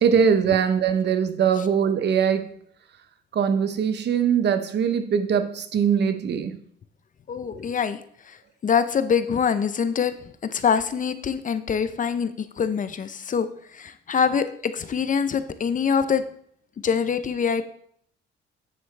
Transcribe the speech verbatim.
It is, and then there is the whole A I conversation that's really picked up steam lately. Oh, A I. That's a big one, isn't it? It's fascinating and terrifying in equal measures. So, have you experience with any of the generative A I?